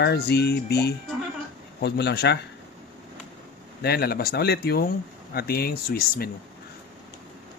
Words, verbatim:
R Z B. Hold mo lang siya. Then lalabas na ulit yung ating Swiss menu.